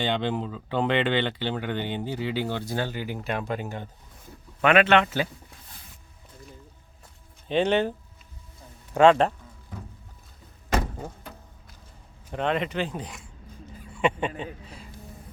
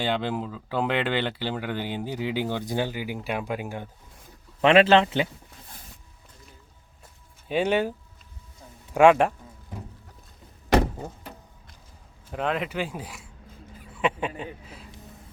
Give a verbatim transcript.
యాభై మూడు తొంభై ఏడు వేల కిలోమీటర్ తిరిగింది. రీడింగ్ ఒరిజినల్, రీడింగ్ ట్యాంపరింగ్ కాదు. పనట్లా అట్లే ఏం లేదు. రాడ్డా రాడ్ ఎట్టిపోయింది.